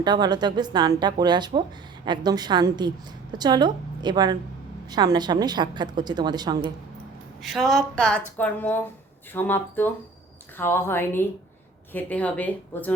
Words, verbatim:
মনটাও ভালো থাকবে, স্নানটা করে আসবো, একদম শান্তি। তো চলো এবার সামনাসামনি সাক্ষাৎ করছি তোমাদের সঙ্গে। সব কাজকর্ম সমাপ্ত, খাওয়া হয়নি, খেতে হবে। প্রচণ্ড